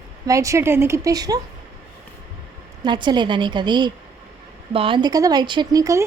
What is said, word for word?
White shirt ఎందుకు ఇప్పేసినావు? నచ్చలేదా నీకు? అది బాగుంది కదా వైట్ షర్ట్ నీకు. అది